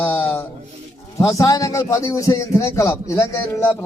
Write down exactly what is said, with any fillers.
ரசாயனங்கள் பதிவு செய்யும் திணைக்களம் இலங்கையில் உள்ள